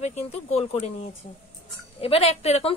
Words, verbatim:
কিন্তু গোল করে নিয়েছি। এবার একটা এরকম